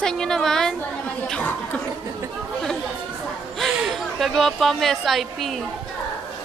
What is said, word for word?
Saan nyo naman? Gagawa pa kami S I P.